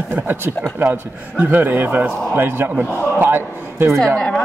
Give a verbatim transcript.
You've heard it here first, ladies and gentlemen. But I, here we go.